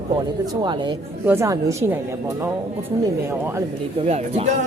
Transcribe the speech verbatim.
ပေါ်လေတချို့ကလည်းပြောကြမျိုးရှိနိုင်တယ်ပေါ့နော်ကိုထုံးနေမယ်ရောအဲ့လိုမျိုးလေးပြောပြရပါ